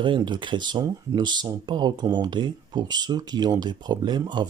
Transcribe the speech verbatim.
graines de cresson ne sont pas recommandées pour ceux qui ont des problèmes avec